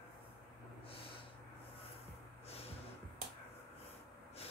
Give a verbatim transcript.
(no speech)